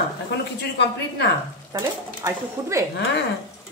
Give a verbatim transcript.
এখনো খিচুড়ি কমপ্লিট না, তাহলে আর একটু ফুটবে। হ্যাঁ